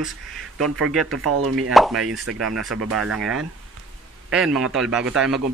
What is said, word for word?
Don't forget to follow me at my Instagram, nasa baba lang yan. And mga tol, bago tayo mag